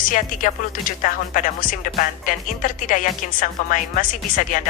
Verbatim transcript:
usia tiga puluh tujuh tahun pada musim depan dan Inter tidak yakin sang pemain masih bisa diandalkan.